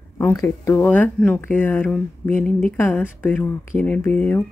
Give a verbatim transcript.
aunque todas no quedaron bien indicadas, pero aquí en el video